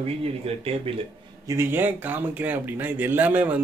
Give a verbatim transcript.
video எடுக்கிற table இது ஏன் காமிக்கிறேன் அப்படின்னா இது எல்லாமே வந்து